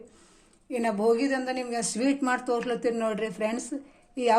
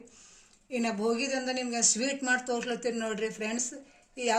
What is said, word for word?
ಇನ್ನು ಭೋಗಿದಂದು ನಿಮ್ಗೆ ಸ್ವೀಟ್ ಮಾಡಿ ತೋರ್ಸ್ಲತ್ತೀನಿ ನೋಡ್ರಿ ಫ್ರೆಂಡ್ಸ್.